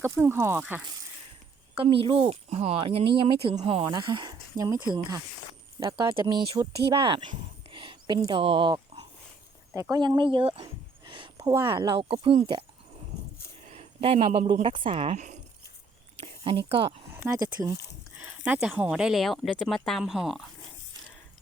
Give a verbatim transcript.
ก็เพิ่งห่อค่ะก็มีลูกห่อยันนี้ยังไม่ถึงห่อนะคะยังไม่ถึงค่ะแล้วก็จะมีชุดที่ว่าเป็นดอกแต่ก็ยังไม่เยอะเพราะว่าเราก็เพิ่งจะได้มาบำรุงรักษาอันนี้ก็น่าจะถึงน่าจะห่อได้แล้วเดี๋ยวจะมาตามห่อ